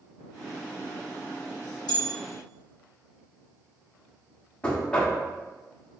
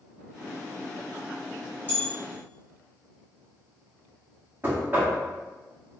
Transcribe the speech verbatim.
(no speech)